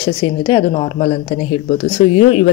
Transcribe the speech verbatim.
ಏನಿದೆ ಅದು ನಾರ್ಮಲ್ ಅಂತಾನೆ ಹೇಳ್ಬೋದು. ಸೊ ಇದು ಇವತ್ತು